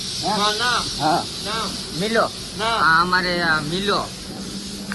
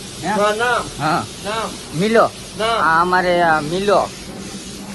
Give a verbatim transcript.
નામ નામ મિલો. આ અમારે મિલો